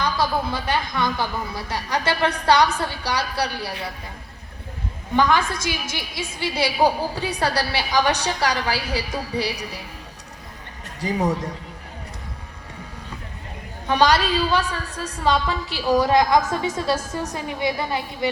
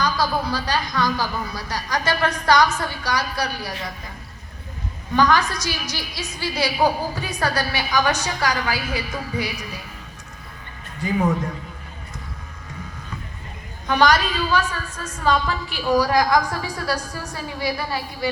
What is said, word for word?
हाँ का बहुमत है, हाँ का बहुमत है, अतः प्रस्ताव स्वीकार कर लिया जाता है। महासचिव जी इस विधेयक को ऊपरी सदन में आवश्यक कार्रवाई हेतु भेज दें। जी महोदय। हमारी युवा संसद समापन की ओर है। अब सभी सदस्यों से निवेदन है कि वे